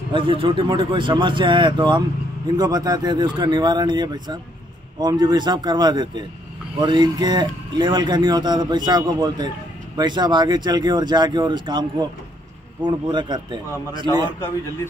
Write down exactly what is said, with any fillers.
बाकी छोटी मोटी कोई समस्या है तो हम इनको बताते हैं, उसका निवारण ये भाई साहब ओम जी भाई साहब करवा देते हैं। और इनके लेवल का नहीं होता तो भाई साहब को बोलते हैं, भाई साहब आगे चल के और जाके और इस काम को पूर्ण पूरा करते हैं। हमारे टावर का भी जल्दी